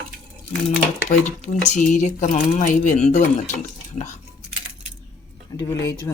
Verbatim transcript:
നമ്മുടെ പരിപ്പും ചീരയൊക്കെ നന്നായി വെന്ത് വന്നിട്ടുണ്ട്. കണ്ടോ, അടിപൊളിയായിട്ട്